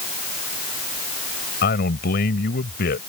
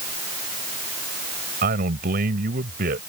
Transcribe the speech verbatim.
I don't blame you a bit.